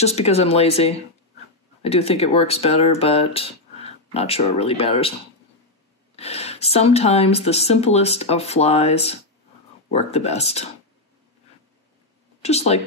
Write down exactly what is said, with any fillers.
just because I'm lazy. I do think it works better, but I'm not sure it really matters. Sometimes the simplest of flies work the best. Just like